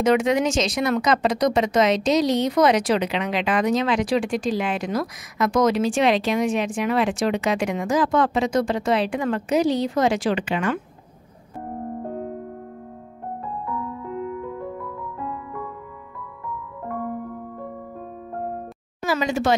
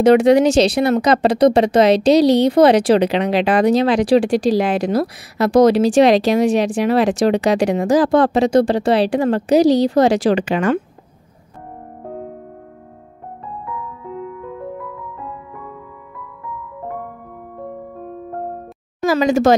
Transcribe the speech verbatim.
ഇത് കൊടുത്തതിന് ശേഷം നമുക്ക് അപ്പുറത്തും ഇപ്പുറത്തുമായിട്ട് ലീഫ് വരച്ചു കൊടുക്കണം കേട്ടോ. അത് ഞാൻ വരച്ചു കൊടുത്തിട്ടില്ലായിരുന്നു. അപ്പോൾ ഒരുമിച്ച് വരയ്ക്കാമെന്ന് വിചാരിച്ചാണ് വരച്ചു കൊടുക്കാതിരുന്നത്. അപ്പോൾ അപ്പുറത്തും ഇപ്പുറത്തുമായിട്ട് നമുക്ക് ലീഫ് വരച്ചു കൊടുക്കണം. നമ്മളിതുപോലെ